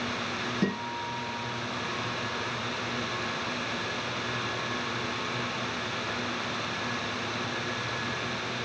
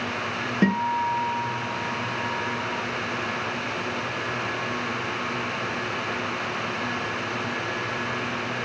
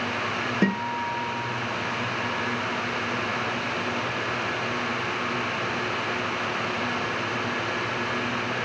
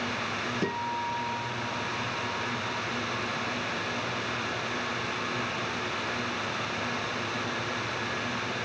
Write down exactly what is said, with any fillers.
(no speech)